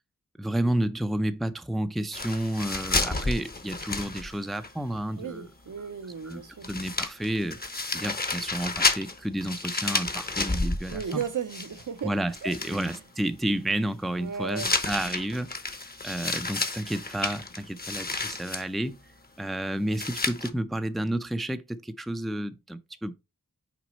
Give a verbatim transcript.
Vraiment ne te remets pas trop en question, heu, après il y a toujours des choses à apprendre, hein, Oui, de oui, oui, parce que bien sûr. personne n'est parfait, heu, je veux dire tu n'as sûrement pas fait que des entretiens parfaits du début à la Oui, fin. non ça c'est Voilà, c'est voilà, tu es tu es humaine encore une fois, Ouais. ça arrive, heu, donc t'inquiète pas t'inquiète pas là-dessus, ça va aller, heu, mais est-ce que tu peux peut-être me parler d'un autre échec, peut-être quelque chose, heu, d'un petit peu